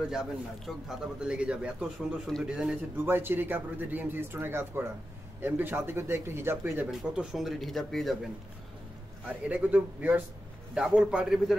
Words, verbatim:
যাবেন না, চোখ ধাতা পাতা লেগে যাবে। এত সুন্দর সুন্দর ডিজাইন আছে দুবাই চেরি কাপড়ে ডিএমসি স্টোনে কাজ করা। এমটি সাথে কিন্তু একটা হিজাব পেয়ে যাবেন, কত সুন্দর হিজাব পেয়ে যাবেন। আর এটা কিন্তু ভিউয়ার্স ডাবল পার্টের ভিতরে